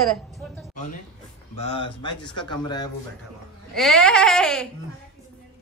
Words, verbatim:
बस भाई जिसका कमरा है वो बैठा हुआ। ए